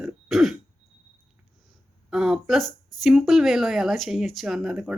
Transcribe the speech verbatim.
ఆహ్, plus simple వేలో ఎలా చేయొచ్చు అన్నది కూడా